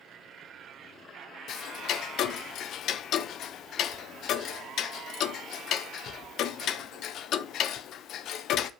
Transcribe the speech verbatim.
(no speech)